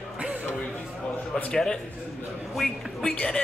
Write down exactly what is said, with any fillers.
Let's get it. We we get it.